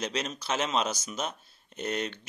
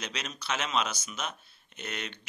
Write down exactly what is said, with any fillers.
ile benim kalem arasında e,